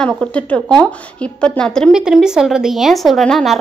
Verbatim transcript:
நம்ம கொடுத்துட்டு இருக்கோம். இப்போ நான் திரும்பி திரும்பி சொல்கிறது ஏன் சொல்கிறேன்னா,